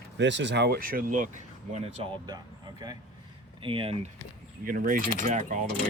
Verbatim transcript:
This is how it should look when it's all done, okay? And you're gonna raise your jack all the way